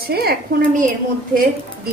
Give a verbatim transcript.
এখন আমি এর মধ্যে